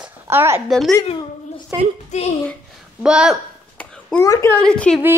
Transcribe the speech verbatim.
Alright, the living room, the same thing. But we're working on the T V.